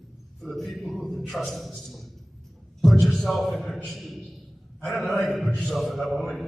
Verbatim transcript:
for the people who have entrusted this to you. Put yourself in their shoes. I don't know how you put yourself in that woman.